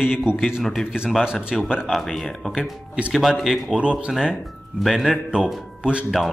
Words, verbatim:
ये cookies notification बार सबसे ऊपर आ गई है। ओके, इसके बाद एक और ऑप्शन है बैनर टॉप पुश डाउन।